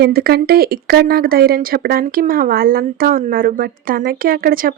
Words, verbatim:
ఎందుకంటే ఇక్కడ నాకు ధైర్యం చెప్పడానికి మా వాళ్ళంతా ఉన్నారు. బట్ తనకి అక్కడ చెప్ప